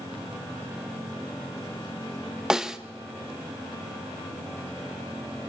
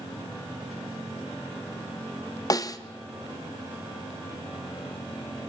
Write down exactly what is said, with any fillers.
(no speech)